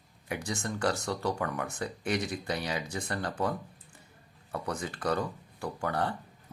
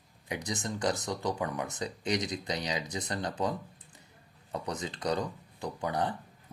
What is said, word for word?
એડજેસન્ટ કરશો તો પણ મળશે. એ જ રીતે અહીંયા એડજેસન્ટ અપોન ઓપોઝિટ કરો તો પણ આ